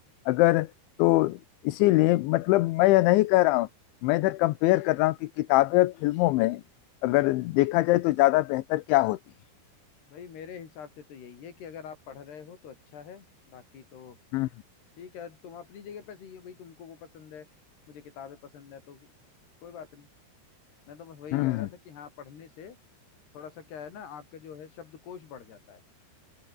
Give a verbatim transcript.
अगर तो इसीलिए मतलब मैं यह नहीं कह रहा हूँ, मैं इधर कंपेयर कर रहा हूँ कि किताबें और फिल्मों में अगर देखा जाए तो ज्यादा बेहतर क्या होती है। भाई मेरे हिसाब से तो यही है कि अगर आप पढ़ रहे हो तो अच्छा है, बाकी तो हम्म। ठीक है, तुम अपनी जगह पे सही हो भाई, तुमको वो पसंद है, मुझे किताबें पसंद है, तो कोई बात नहीं। मैं तो बस वही कह रहा हम्म। था कि हाँ, पढ़ने से थोड़ा सा क्या है ना, आपका जो है शब्दकोश बढ़ जाता है।